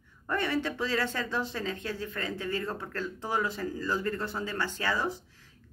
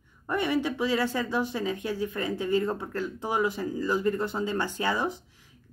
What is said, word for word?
Obviamente pudiera ser dos energías diferentes, Virgo, porque todos los, los Virgos son demasiados.